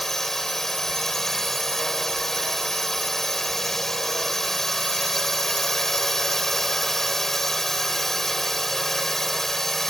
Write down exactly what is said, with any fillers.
(no speech)